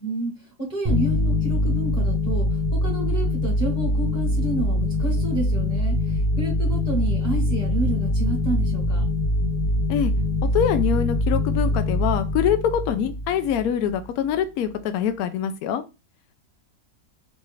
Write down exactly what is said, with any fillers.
うん、音や匂いの記録文化だと他のグループと情報を交換するのは難しそうですよね。グループごとに合図やルールが違ったんでしょうか？ええ、音や匂いの記録文化ではグループごとに合図やルールが異なるっていうことがよくありますよ。